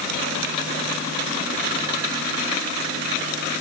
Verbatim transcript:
(no speech)